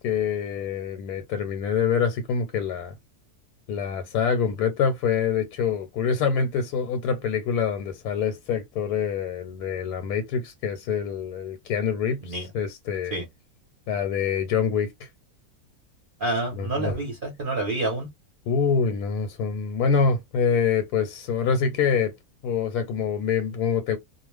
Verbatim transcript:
que me terminé de ver así como que la, la saga completa fue, de hecho, curiosamente es o- otra película donde sale este actor eh, el de la Matrix, que es el, el Keanu Reeves, Neo. este, Sí. la de John Wick. Ah, No, no la no. vi, ¿sabes que no la vi aún? Uy, no, son, bueno, eh, pues ahora sí que, o sea, como me, como te